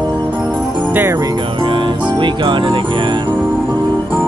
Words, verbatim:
There we go, guys. We got it again.